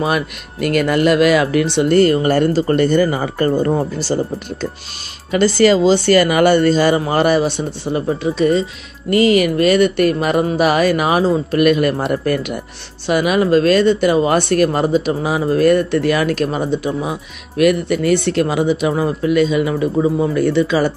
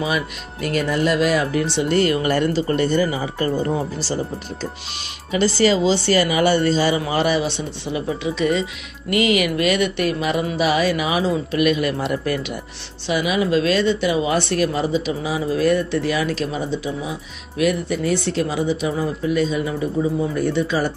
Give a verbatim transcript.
நீங்கள் நல்லவே அப்படின்னு சொல்லி இவங்களை அறிந்து கொள்ளுகிற நாட்கள் வரும் அப்படின்னு சொல்லப்பட்டிருக்கு. கடைசியாக ஓசியா நாலாவது அதிகாரம் ஆறாவது வசனத்தை சொல்லப்பட்டிருக்கு, நீ என் வேதத்தை மறந்தாய் நானும் உன் பிள்ளைகளை மறப்பேன்றார். ஸோ அதனால் நம்ம வேதத்தை நம்ம வாசிக்க மறந்துட்டோம்னா, நம்ம வேதத்தை தியானிக்க மறந்துட்டோம்னா, வேதத்தை நேசிக்க மறந்துட்டோம்னா, நம்ம பிள்ளைகள், நம்முடைய குடும்பம், நம்முடைய எதிர்காலத்தை